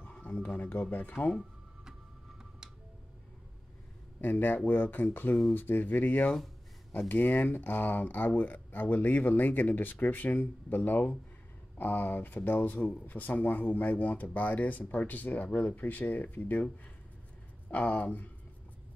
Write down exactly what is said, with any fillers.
I'm going to go back home. And that will conclude this video. Again, um, I will I will leave a link in the description below uh, for those who for someone who may want to buy this and purchase it. I really appreciate it if you do. Um,